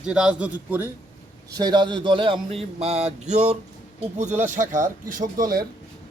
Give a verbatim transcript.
যে রাজনীতি করি সেই রাজনৈতিক দলে আমি গিয়র উপজেলা শাখার কৃষক দলের